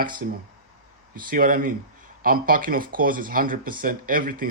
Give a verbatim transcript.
maximum. You see what I mean? I'm packing, of course, is one hundred percent everything